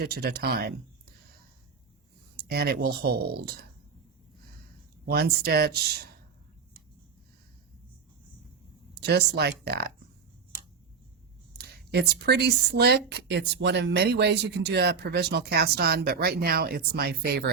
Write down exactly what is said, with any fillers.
stitch at a time, and it will hold. One stitch, just like that. It's pretty slick. It's one of many ways you can do a provisional cast on, but right now it's my favorite.